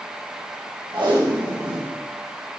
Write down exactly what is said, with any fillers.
(no speech)